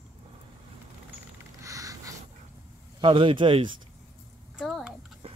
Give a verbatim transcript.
How do they taste? Good.